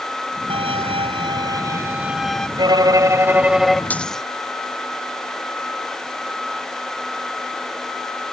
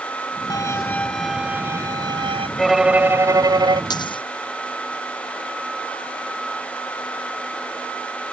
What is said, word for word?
(no speech)